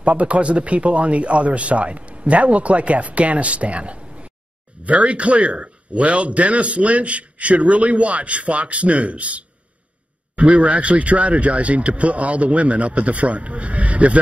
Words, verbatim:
but because of the people on the other side. That looked like Afghanistan. Very clear. Well, Dennis Lynch should really watch Fox News. We were actually strategizing to put all the women up at the front. If